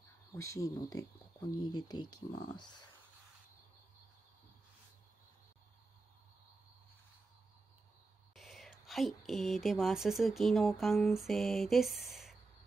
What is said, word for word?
欲しいのでここに入れていきます。はい、えー、ではすすきの完成です。